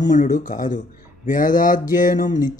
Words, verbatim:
బ్రాహ్మణుడు కాదు. వేదాధ్యయనం నిత్య